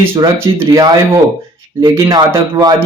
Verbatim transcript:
सुरक्षित रिहाई हो, लेकिन आतंकवादी